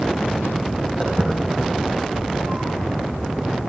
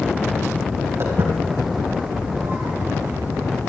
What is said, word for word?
(no speech)